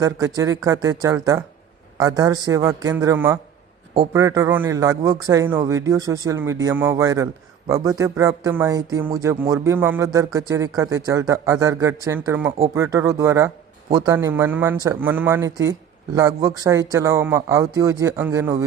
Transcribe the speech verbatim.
મામલતદાર કચેરી ખાતે ચાલતા આધાર સેવા કેન્દ્રમાં ઓપરેટરોની લાગવગશાહીનો વિડીયો સોશિયલ મીડિયામાં વાયરલ. બાબતે પ્રાપ્ત માહિતી મુજબ મોરબી મામલતદાર કચેરી ખાતે ચાલતા આધાર કાર્ડ સેન્ટરમાં ઓપરેટરો દ્વારા પોતાની મનમાન મનમાનીથી લાગવગશાહી ચલાવવામાં આવતી હોય જે અંગેનો